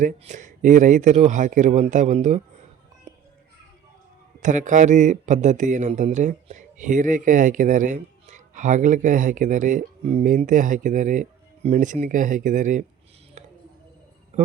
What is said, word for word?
ಈ ರೈತರು ಹಾಕಿರುವಂಥ ಒಂದು ತರಕಾರಿ ಪದ್ಧತಿ ಏನಂತಂದರೆ ಹೀರೆಕಾಯಿ ಹಾಕಿದ್ದಾರೆ, ಹಾಗಲಕಾಯಿ ಹಾಕಿದ್ದಾರೆ, ಮೆಂತ್ಯ ಹಾಕಿದ್ದಾರೆ, ಮೆಣಸಿನಕಾಯಿ ಹಾಕಿದ್ದಾರೆ,